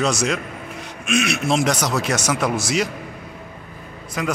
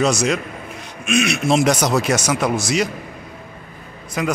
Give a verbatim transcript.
Juazeiro. O nome dessa rua aqui é Santa Luzia. Sendo